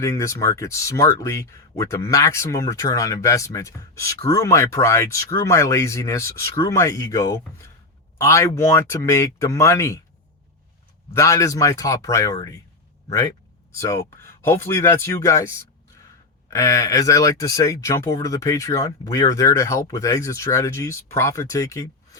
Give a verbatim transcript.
this market smartly with the maximum return on investment. Screw my pride, screw my laziness, screw my ego. I want to make the money. That is my top priority, right? So hopefully that's you guys. Uh, as I like to say, jump over to the Patreon. We are there to help with exit strategies, profit taking,